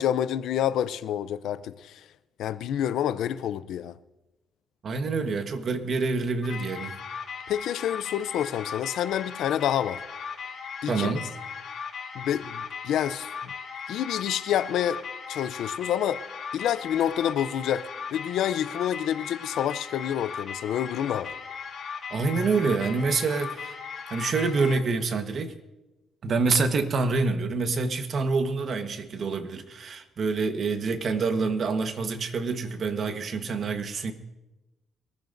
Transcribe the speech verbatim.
amacın dünya barışı mı olacak artık? Yani bilmiyorum ama garip olurdu ya. Aynen öyle ya. Çok garip bir yere evrilebilirdi yani. Peki ya şöyle bir soru sorsam sana. Senden bir tane daha var. Tamam. İkiniz be, yani iyi bir ilişki yapmaya çalışıyorsunuz ama illaki bir noktada bozulacak. Ve dünyanın yıkımına gidebilecek bir savaş çıkabilir ortaya mesela. Böyle bir durum da var. Aynen öyle yani. Mesela hani şöyle bir örnek vereyim sana direkt. Ben mesela tek tanrıya inanıyorum. Mesela çift tanrı olduğunda da aynı şekilde olabilir. Böyle e, direkt kendi aralarında anlaşmazlık çıkabilir. Çünkü ben daha güçlüyüm, sen daha güçlüsün